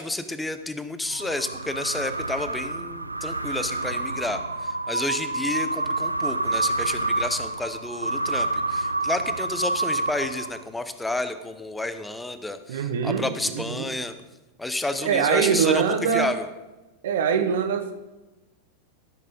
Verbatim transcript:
você teria tido muito sucesso, porque nessa época estava bem tranquilo assim para imigrar. Mas hoje em dia complicou um pouco, né, essa questão de imigração por causa do, do Trump. Claro que tem outras opções de países, né, como a Austrália, como a Irlanda, uhum. a própria Espanha, mas os Estados Unidos é, eu acho Irlanda, que isso era um pouco inviável. É, a Irlanda